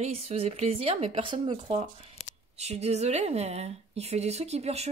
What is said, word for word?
Il se faisait plaisir, mais personne me croit. Je suis désolée, mais il fait des trucs hyper chelous.